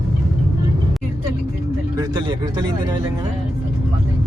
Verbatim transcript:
കിഴുത്തലി കിഴുത്തലി എന്തിനാ അങ്ങനെ